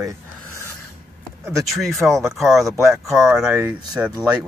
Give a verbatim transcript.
The tree fell in the car, the black car, and I said light